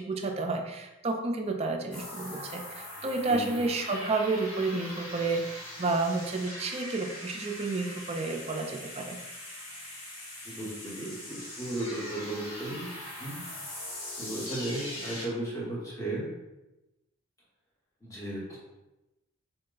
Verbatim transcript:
বুঝাতে হয়, তখন কিন্তু তারা জিনিসগুলো বোঝে। তো এটা আসলে স্বভাবের উপরে নির্ভর করে বা হচ্ছে যে সে কিরকম সেটার উপরে নির্ভর করে বলা যেতে পারে। বুঝতে পেরেছি। সুন্দর করে বললেন। হুম। তো এখানে আরেকটা বিষয় হচ্ছে যে